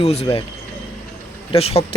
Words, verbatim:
use bag, এটা সব